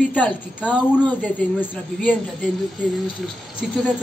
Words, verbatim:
vital que cada uno desde nuestras viviendas, desde, desde nuestros sitios de trabajo,